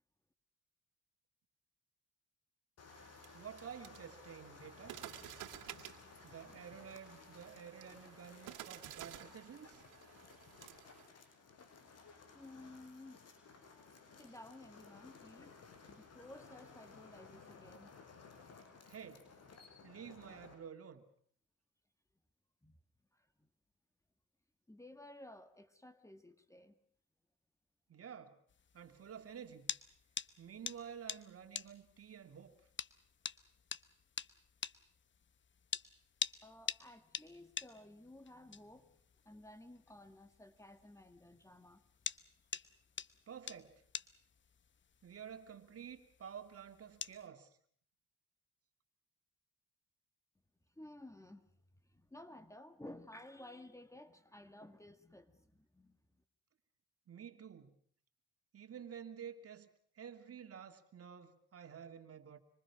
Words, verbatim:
What are you testing, beta? The aerodynamic, the aerodynamics of bipartitions? Um, sit down, everyone, please. Before self-hydrolysis again. Hey, leave my eyebrow alone. They were uh, extra crazy today. Yeah, and full of energy. Meanwhile, I'm running on tea and hope. Uh, at least uh, you have hope. I'm running on uh, sarcasm and uh, drama. Perfect. We are a complete power plant of chaos. Hmm. No matter how wild they get, I love these kids. Me too. Even when they test every last nerve I have in my body.